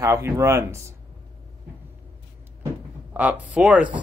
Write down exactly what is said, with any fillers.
how he runs. Up fourth